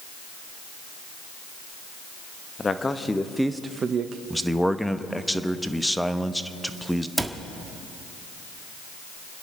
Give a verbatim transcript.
Rakashi, the feast for the... Was the organ of Exeter to be silenced to please...